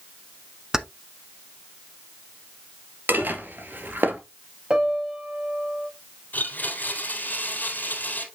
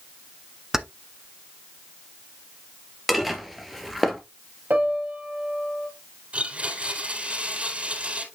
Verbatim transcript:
(no speech)